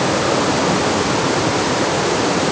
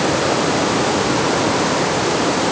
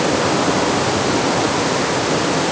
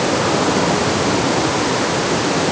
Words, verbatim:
(no speech)